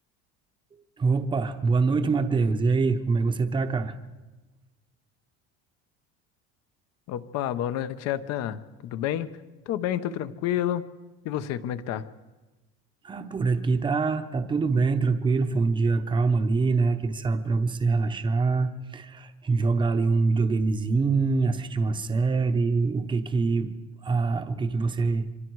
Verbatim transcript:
Opa, boa noite, Matheus. E aí, como é que você tá, cara? Opa, boa noite, Atan. Tudo bem? Tô bem, tô tranquilo. E você, como é que tá? Ah, por aqui tá, tá tudo bem, tranquilo. Foi um dia calmo ali, né? Aquele sábado pra você relaxar, jogar ali um videogamezinho, assistir uma série. O que que, ah, o que que você